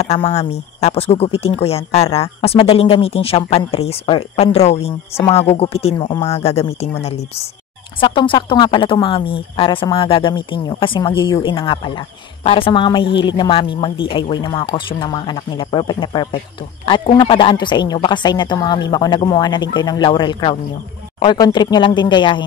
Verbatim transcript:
tama nga mi. Tapos gugupitin ko yan para mas madaling gamitin siyang pan-trace or pan-drawing sa mga gugupitin mo o mga gagamitin mo na leaves. Saktong-sakto nga pala itong mga mi para sa mga gagamitin nyo kasi mag-U in na nga pala. Para sa mga mahihilig na mami mag-D I Y ng mga costume ng mga anak nila, perfect na perfect to. At kung napadaan to sa inyo, baka sign na itong mga mima ko na gumawa na din kayo ng laurel crown nyo. Or kung trip nyo lang din gayahin,